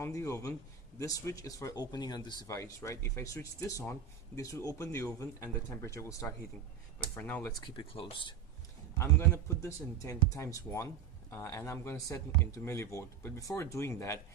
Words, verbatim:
from the oven. This switch is for opening on this device, right? If I switch this on, this will open the oven and the temperature will start heating. But for now, let's keep it closed. I'm gonna put this in ten times one, uh, and I'm gonna set it into millivolt. But before doing that,